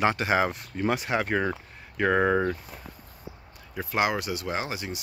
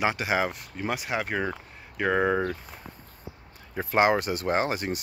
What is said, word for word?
not to have, you must have your your your flowers as well, as you can